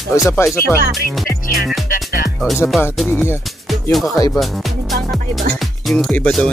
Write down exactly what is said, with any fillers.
Oh, isa pa, isa pa. Princess yan, ang ganda. Oh, isa pa, dali, Iha. Yung kakaiba. Yung pang kakaiba. Yung kakaiba daw.